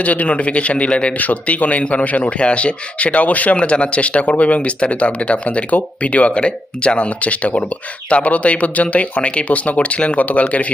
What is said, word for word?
যদি notification related সত্যিই কোনো ইনফরমেশান উঠে আসে সেটা অবশ্যই আমরা জানার চেষ্টা করব এবং বিস্তারিত আপডেট আপনাদেরকেও ভিডিও আকারে জানানোর চেষ্টা করব। তো আপাতত এই পর্যন্তই। অনেকেই প্রশ্ন করছিলেন গতকালকের